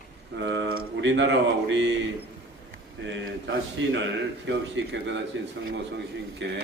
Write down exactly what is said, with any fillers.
어, 우리나라와 우리 에, 자신을 티없이 깨끗하신 성모 성신께